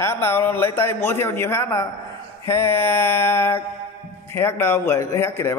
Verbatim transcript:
Hát nào lấy tay múa theo nhịp hát nào. Hét hét đâu vậy? Hét cái để